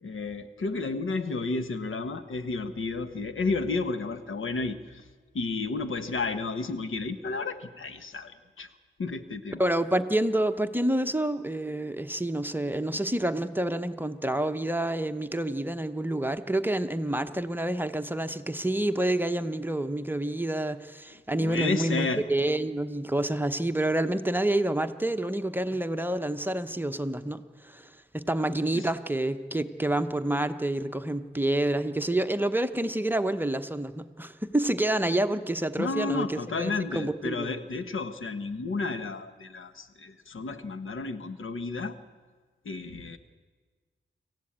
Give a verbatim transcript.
Eh, creo que alguna vez lo vi ese programa, es divertido, sí, es divertido porque aparte está bueno y, y uno puede decir, ay, no, dicen cualquiera, y, pero la verdad es que nadie sabe mucho de este tema. Bueno, partiendo, partiendo de eso, eh, eh, sí, no sé, eh, no sé si realmente habrán encontrado vida, eh, microvida en algún lugar. Creo que en, en Marte alguna vez alcanzaron a decir que sí, puede que haya micro, microvida a niveles Debe muy, muy ser. pequeños y cosas así, pero realmente nadie ha ido a Marte. Lo único que han logrado lanzar han sido sondas, ¿no? Estas maquinitas que, que, que van por Marte y recogen piedras y qué sé yo. Eh, Lo peor es que ni siquiera vuelven las sondas, ¿no? Se quedan allá porque se No, atrofian no, o no, porque se quedan sin totalmente. Pero de, combustible. de hecho, o sea, ninguna de, la- de las eh, sondas que mandaron encontró vida. eh,